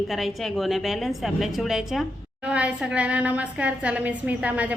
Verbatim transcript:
करायच्या आहे, गोण्या बॅलन्स आहे आपल्या चिवड्याच्या. हाय सगळ्यांना नमस्कार. चला मी स्मिता माझ्या